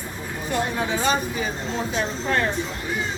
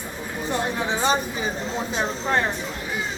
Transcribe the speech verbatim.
So, you know, the last days, the most I require is